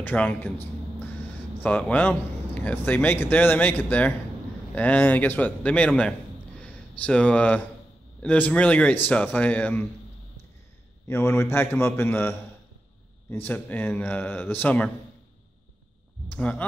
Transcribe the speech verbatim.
the trunk and thought, well, if they make it there, they make it there. And guess what? They made them there. So uh, there's some really great stuff. I um, you know, when we packed them up in the in, in uh, the summer. Uh,